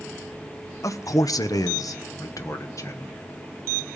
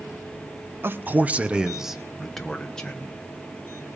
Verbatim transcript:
"Of course it is," retorted Jenny.